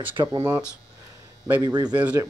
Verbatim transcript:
next couple of months, maybe revisit it.